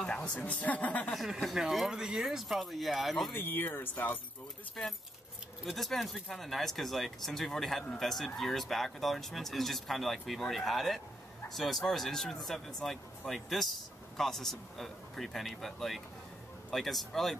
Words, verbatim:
Thousands. No. Over the years, probably, yeah. I mean, over the years, thousands. But with this band, with this band, it's been kind of nice because, like, since we've already had invested years back with all our instruments, it's just kind of like we've already had it. So as far as instruments and stuff, it's like like this cost us a, a pretty penny, but like like as or like